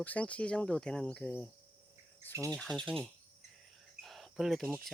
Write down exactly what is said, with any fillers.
육 센티미터 정도 되는 그 송이 한 송이 벌레도 먹지